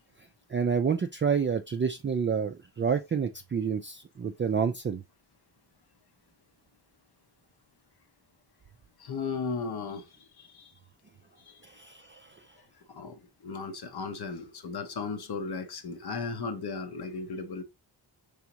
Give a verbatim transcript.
And I want to try a traditional uh, Ryokan experience with an onsen. Uh, oh, onsen, onsen. So that sounds so relaxing. I heard they are like incredible